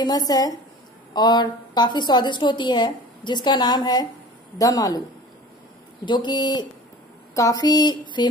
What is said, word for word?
famous है और काफी स्वादिष्ट होती है, जिसका नाम है दम आलू, जो कि काफी फेमस